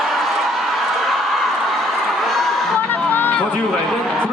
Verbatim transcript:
거지우가 있는